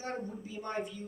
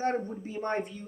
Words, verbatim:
That would be my view.